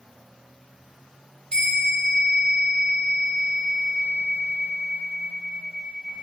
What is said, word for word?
(no speech)